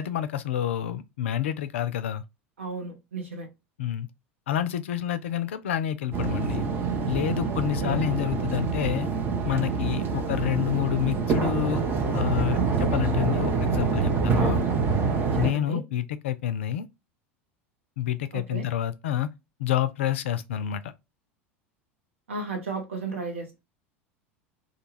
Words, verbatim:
అయితే మనకసలు మ్యాండేటరీ కాదు కదా! అవును. నిజమే. హ్మ్. అలాంటి సిట్యుయేషన్‌లో అయితే గనక ప్లాన్ ఏకెళ్ళిపోవడమండి. లేదు కొన్ని సార్లు ఏం జరుగుతదంటే, మనకి ఒక రెండు, మూడు మిక్స్‌డు ఆహ్, చెప్పాలంటే అండి ఒక ఎగ్జాంపుల్ చెప్తాను. నేను చెప్పండి. బీటెక్ అయిపోయింది. బీటెక్ అయిపోయిన ఓకే. తర్వాత జాబ్ ట్రయల్స్ చేస్తున్నాననమాట. ఆహా! జాబ్ కోసం ట్రై చేస్